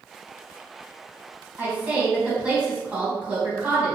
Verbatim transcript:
I say that the place is called Clover Cottage.